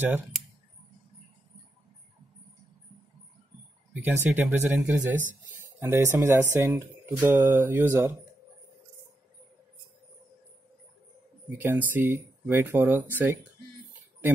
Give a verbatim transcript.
we can see temperature increases and the S M is as sent to the user. We can see, wait for a sec.